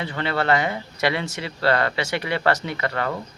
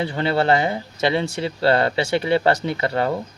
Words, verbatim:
होने वाला है। चैलेंज सिर्फ पैसे के लिए पास नहीं कर रहा हूँ।